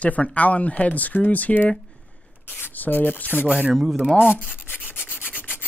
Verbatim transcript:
different Allen head screws here. So yep, just gonna go ahead and remove them all.